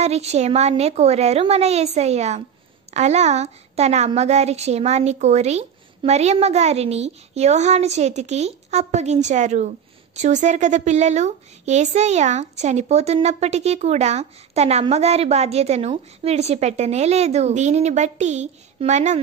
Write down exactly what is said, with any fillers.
వారి క్షేమాన్నే కోరారు మన యేసయ్య. అలా తన అమ్మగారి క్షేమాన్ని కోరి మరియమ్మ గారిని యోహాను చేతికి అప్పగించారు. చూశారు కదా పిల్లలు, యేసయ్య చనిపోతున్నప్పటికీ కూడా తన అమ్మగారి బాధ్యతను విడిచిపెట్టనే లేదు. దీనిని బట్టి మనం